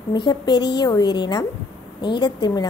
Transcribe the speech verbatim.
மிகப்பெரிய உயிரினம் நீலத்திமிங்கலம்.